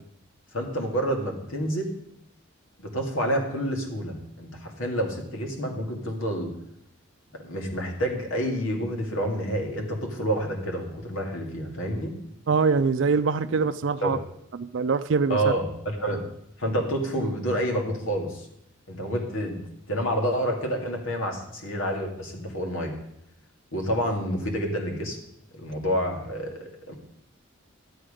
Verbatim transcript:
فانت مجرد ما بتنزل بتطفو عليها بكل سهوله. انت حرفيا لو سبت جسمك ممكن تفضل مش محتاج اي جهد في العوم نهائي، انت بتطفو لوحدك كده من كتر الملح اللي فيها، فاهمني؟ اه يعني زي البحر كده بس مالحة طب أكتر، اللي هو فيها بيبقى سهل. اه فانت فانت بتطفو بدون اي مجهود خالص. انت ممكن ت- تنام على ظهرك كده كانك نايم على السرير عادي بس انت فوق الميه. وطبعا مفيده جدا للجسم الموضوع. آه،